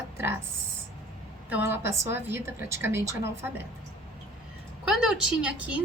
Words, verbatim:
atrás. Então ela passou a vida praticamente analfabeta. Quando eu tinha quinze